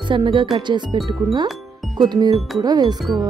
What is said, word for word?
సన్నగా కట్ చేసి పెట్టుకున్న కొత్తిమీర కూడా వేసుకోవాలి.